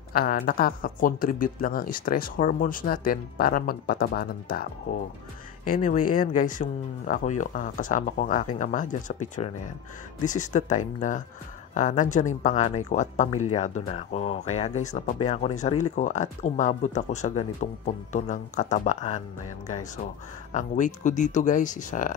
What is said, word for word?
uh, nakaka-contribute lang ang stress hormones natin para magpataba ng tao. Anyway, ayan guys, yung ako yung uh, kasama ko ang aking ama dyan sa picture na yan. This is the time na uh, nandyan na yung panganay ko at pamilyado na ako. Kaya guys, napabayaan ko na yung sarili ko at umabot ako sa ganitong punto ng katabaan. Ayan guys, so ang weight ko dito guys is uh,